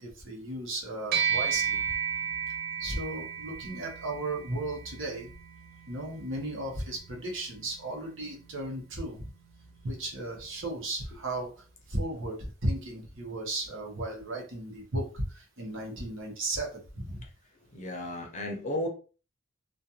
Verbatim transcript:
if we use uh, wisely. So, looking at our world today, you know, many of his predictions already turned true, which uh, shows how forward thinking he was uh, while writing the book in nineteen ninety-seven. Yeah, and oh.